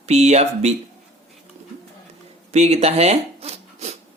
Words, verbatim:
P F B. P कितना है